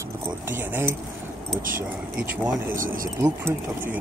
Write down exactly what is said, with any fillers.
something called D N A, which uh, each one is, is a blueprint of the